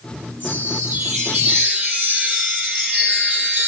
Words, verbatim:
(no speech)